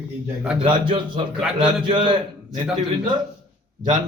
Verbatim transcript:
রাজ্য সরকার রাজ্য নেতৃবৃন্দ